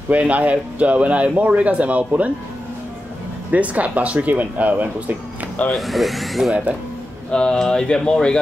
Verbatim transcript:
When I have uh, when I have more red cards than my opponent, this card plus three K when uh, when boosting. Alright. Okay, you will attack. Uh, if you have more red cards